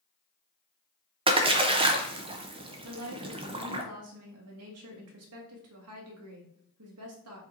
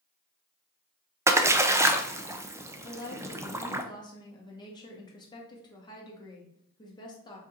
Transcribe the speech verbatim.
A life is a green blossoming of a nature introspective to a high degree, whose best thought